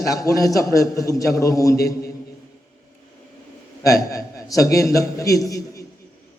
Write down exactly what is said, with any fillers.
दाखवण्याचा प्रयत्न तुमच्याकडून होऊन देत काय सगळे नक्कीच